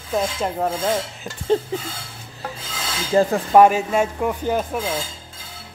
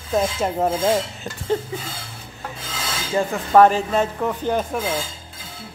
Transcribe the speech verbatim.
Teste agora, né? Porque essas paredes não é de confiança, não.